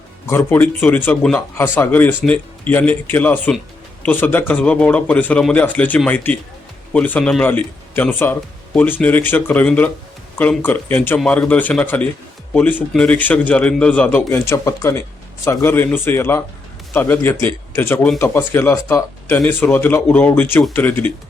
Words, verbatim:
घरफोडीत चोरीचा गुन्हा हा सागर यसने याने केला असून तो सध्या कसबा बावडा परिसरामध्ये असल्याची माहिती पोलिसांना मिळाली। त्यानुसार पोलीस निरीक्षक रवींद्र कळमकर यांच्या मार्गदर्शनाखाली पोलीस उपनिरीक्षक जालिंदर जाधव यांच्या पथकाने सागर रेणुसे याला ताब्यात घेतले। त्याच्याकडून तपास केला असता त्याने सुरुवातीला उडवाउडीची उत्तरे दिली।